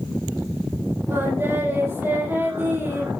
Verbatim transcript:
Father is a